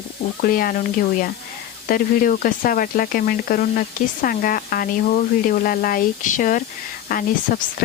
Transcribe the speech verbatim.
उकळी आणून घेऊया। तर व्हिडिओ कसा वाटला कमेंट करून नक्कीच सांगा आणि हो व्हिडिओला लाईक शेअर आणि सबस्क्राईब